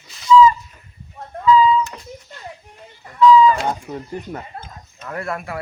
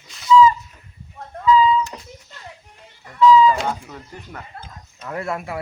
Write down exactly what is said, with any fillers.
চলছিস না? আমি জানতাম